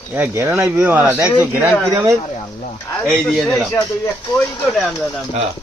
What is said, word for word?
ঘেরা নাই দেখছো ঘেরান কিরমের এই দিয়ে দিলাম